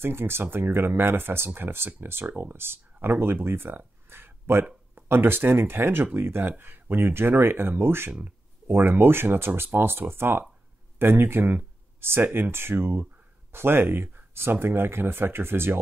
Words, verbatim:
thinking something, you're going to manifest some kind of sickness or illness. I don't really believe that. But understanding tangibly that when you generate an emotion, or an emotion that's a response to a thought, then you can set into play something that can affect your physiology